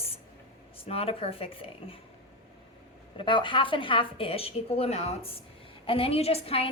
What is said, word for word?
It's not a perfect thing. But about half and half-ish, equal amounts. And then you just kind